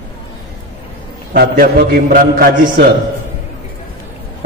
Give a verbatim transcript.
प्राध्यापक इम्रान काजी सर,